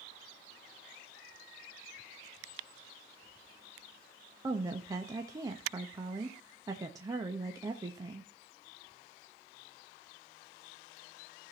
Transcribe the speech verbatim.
Oh no, Pet, I can't, cried Polly. I've got to hurry like everything.